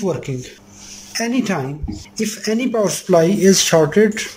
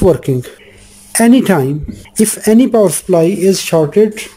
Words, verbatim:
working. Anytime if any power supply is shorted